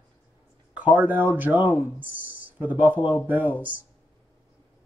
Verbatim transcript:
Cardale Jones for the Buffalo Bills.